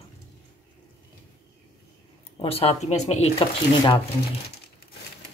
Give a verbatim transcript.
और साथ ही मैं इसमें एक कप चीनी डाल दूँगी।